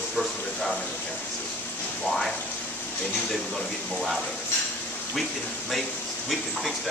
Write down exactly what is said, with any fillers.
First of their time in the county system. Why? They knew they were going to get more out of it. We can make, we can fix that.